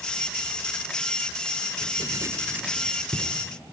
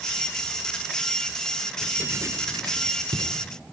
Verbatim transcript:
(no speech)